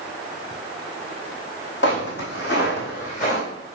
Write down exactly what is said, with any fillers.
(no speech)